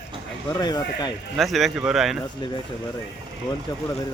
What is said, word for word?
बरं आहे आता काय नसल्यापेक्षा बरं आहे ना नसल्यापेक्षा बरं आहे दोनच्या पुढे तरी